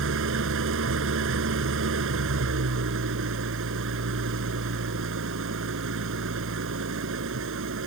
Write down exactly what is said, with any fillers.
(no speech)